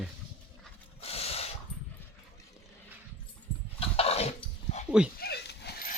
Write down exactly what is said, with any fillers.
อุ้ย